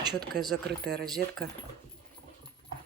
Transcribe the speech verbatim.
Четкая закрытая розетка.